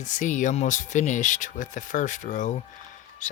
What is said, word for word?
See, you almost finished with the first row.